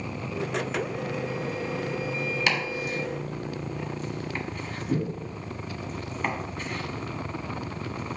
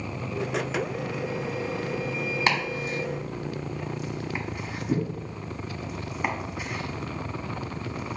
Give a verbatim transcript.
(no speech)